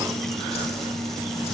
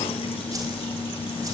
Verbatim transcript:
(no speech)